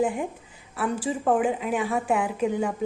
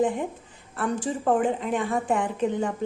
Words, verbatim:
आहेत आमचूर पावडर आणि हा तयार केलेला आपला